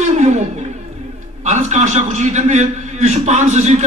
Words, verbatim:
Anas Kasha Kuchi then be you should pass